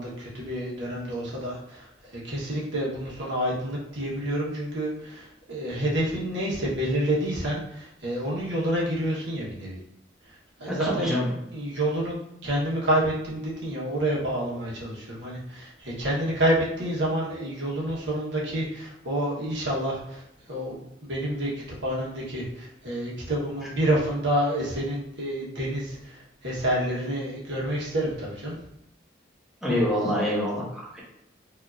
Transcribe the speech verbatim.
kötü bir dönemde olsa da e, kesinlikle bunun sonu aydınlık diyebiliyorum. Çünkü e, hedefin neyse belirlediysen e, onun yoluna giriyorsun ya bir nevi. Yani Ya tabii zaten canım. yolunu kendimi kaybettim dedin ya, oraya bağlamaya çalışıyorum. Hani e, kendini kaybettiğin zaman e, yolunun sonundaki o inşallah o benim de kütüphanemdeki e, kitabımın bir rafında e, senin e, deniz eserlerini görmek isterim tabii canım. Eyvallah eyvallah.